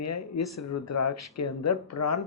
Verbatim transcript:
इस रुद्राक्ष के अंदर प्राण